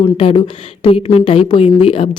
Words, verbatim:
ఉంటాడు. ట్రీట్మెంట్ అయిపోయింది,